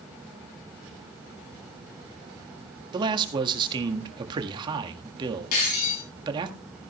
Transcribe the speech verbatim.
The last was esteemed a pretty high bill, but after